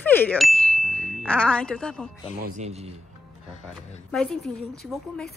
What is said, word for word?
filho. Ah, então tá bom. Essa mãozinha de jacaré. Mas enfim, gente, vou começar